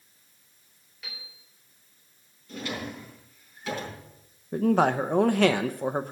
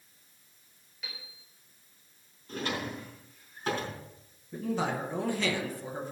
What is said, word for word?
Written by her own hand for her